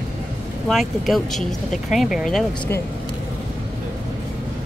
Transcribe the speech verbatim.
like the goat cheese, but the cranberry, that looks good.